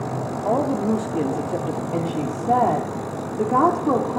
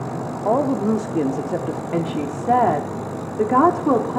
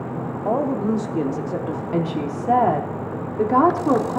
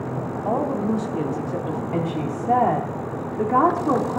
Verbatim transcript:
all the Blueskins except a... And she said, the gods will